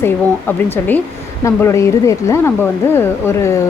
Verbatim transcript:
செய்வோம் அப்படின்னு சொல்லி நம்மளுடைய இருதயத்தில் நம்ம வந்து ஒரு